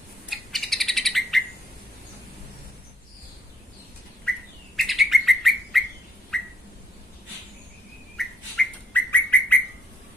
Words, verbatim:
(no speech)